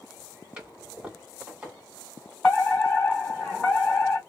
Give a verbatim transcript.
(no speech)